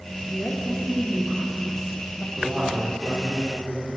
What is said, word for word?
Dia tem um office.